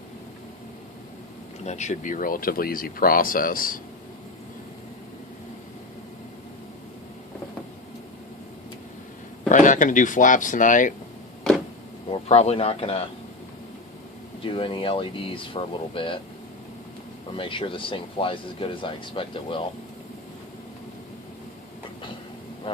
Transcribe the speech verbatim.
And that should be a relatively easy process. Probably not going to do flaps tonight. We're probably not going to do any L E Ds for a little bit. I'll make sure this thing flies as good as I expect it will.